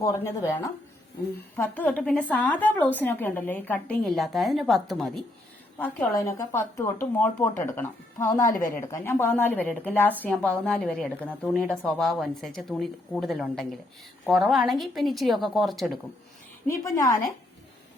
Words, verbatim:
കുറഞ്ഞത് വേണം. പത്ത് തൊട്ട് പിന്നെ സാധാ ബ്ലൗസിനൊക്കെ ഉണ്ടല്ലോ ഈ കട്ടിങ് ഇല്ലാത്ത അതിന് പത്ത് മതി. ബാക്കിയുള്ളതിനൊക്കെ പത്ത് തൊട്ട് മോൾ പോട്ട് എടുക്കണം. പതിനാല് വരെ എടുക്കാം. ഞാൻ പതിനാല് വരെ എടുക്കും. ലാസ്റ്റ് ഞാൻ പതിനാല് വരെ എടുക്കുന്നത് തുണിയുടെ സ്വഭാവം അനുസരിച്ച്. തുണി കൂടുതലുണ്ടെങ്കിൽ, കുറവാണെങ്കിൽ പിന്നെ ഇച്ചിരിയൊക്കെ കുറച്ചെടുക്കും. ഇനിയിപ്പോൾ ഞാൻ